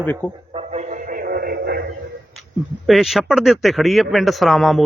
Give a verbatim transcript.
ਵੇਖੋ ਇਹ ਛੱਪੜ ਦੇ ਉੱਤੇ ਖੜੀ ਹੈ ਪਿੰਡ ਸਰਾਵਾਂ।